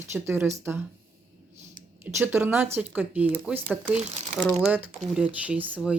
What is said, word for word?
чотириста чотирнадцять копійок. Ось такий рулет курячий своїй.